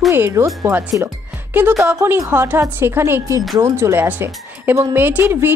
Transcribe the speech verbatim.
ধুয়ে রোদ পোহাচ্ছিল, কিন্তু তখনই হঠাৎ সেখানে একটি ড্রোন চলে আসে এবং মেয়েটির